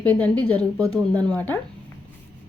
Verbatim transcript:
అయిపోయిందండి, జరిగిపోతూ ఉందన్నమాట.